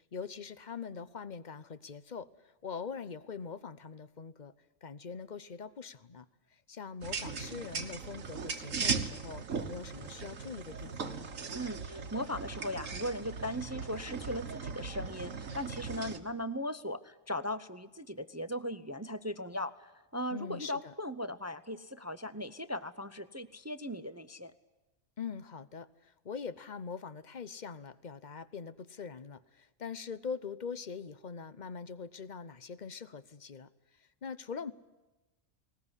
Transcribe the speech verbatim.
尤其是他们的画面感和节奏，我偶尔也会模仿他们的风格，感觉能够学到不少呢。像模仿诗人的风格和节奏的时候，有没有什么需要注意的地方呢？嗯，模仿的时候呀，很多人就担心说失去了自己的声音，但其实呢，你慢慢摸索，找到属于自己的节奏和语言才最重要。呃，如果嗯，遇到是的。困惑的话呀，可以思考一下哪些表达方式最贴近你的内心。嗯，好的。我也怕模仿的太像了，表达变得不自然了。但是多读多写以后呢，慢慢就会知道哪些更适合自己了。那除了